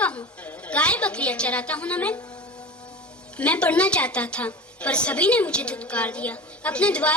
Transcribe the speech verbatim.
हूँ, गाय बकरियाँ चराता हूँ ना मैं। मैं पढ़ना चाहता था पर सभी ने मुझे धुतकार दिया। अपने द्वार